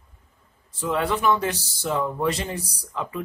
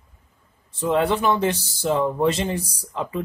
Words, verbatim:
So as of now, this uh, version is up to